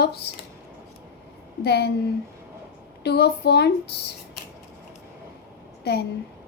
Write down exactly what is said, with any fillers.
then two of wands, then